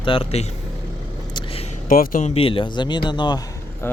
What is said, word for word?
Тертий. По автомобілю замінено